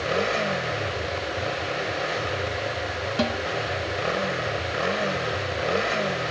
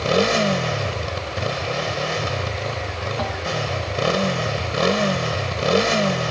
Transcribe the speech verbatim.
(no speech)